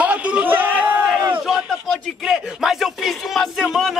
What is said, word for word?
Foto no D R, J, pode crer, mas eu fiz em uma semana.